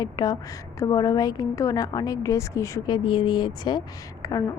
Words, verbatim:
Top. তো বড় ভাই কিন্তু ওনা অনেক ড্রেস কিশুকে দিয়ে দিয়েছে, কারণ